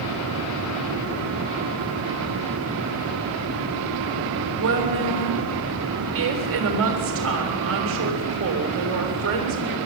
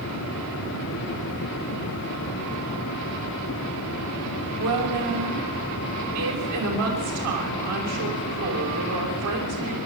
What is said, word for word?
Well, then, if in a month's time I'm short for four, or friends